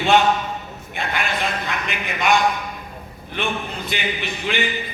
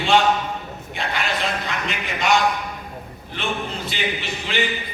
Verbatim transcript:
हुआ कि अठारह साल थामने के बाद लोग उनसे कुछ जुड़े।